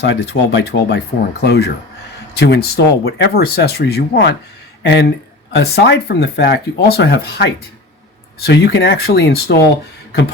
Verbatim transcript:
inside the twelve by twelve by four enclosure to install whatever accessories you want. And aside from the fact, you also have height. So you can actually install components